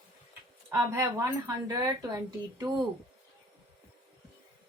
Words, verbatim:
अब है one hundred twenty two.